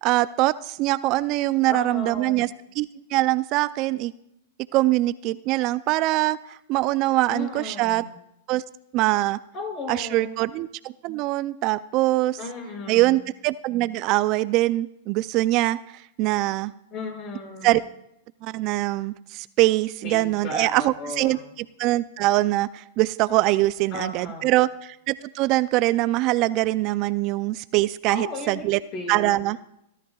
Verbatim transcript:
ah, thoughts niya, kung ano yung nararamdaman niya, Oo. sabihin niya lang sa'kin, i i-communicate niya lang para maunawaan ko siya, Mm. tapos ma-assure ko Oo. rin siya gano'n. Tapos ayun, Mm. kasi 'pag nag-aaway din gusto niya na sarili Mm. niya ng space Space gano'n. Eh, ba, ako kasi yung oo. tipo ng tao na gusto ko ayusin agad. Oo. Pero natutunan ko rin na mahalaga rin naman yung space kahit Oo, yung saglit para space.